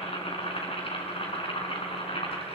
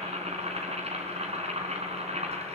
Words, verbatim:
(no speech)